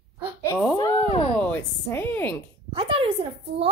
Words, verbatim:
It oh, sank. it sank. I thought it was going to float.